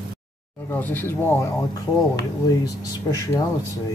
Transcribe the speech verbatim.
So guys, this is why I call it Lee's speciality.